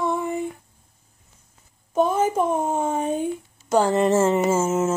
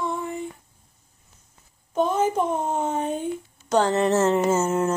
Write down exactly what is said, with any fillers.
Bye. Bye bye.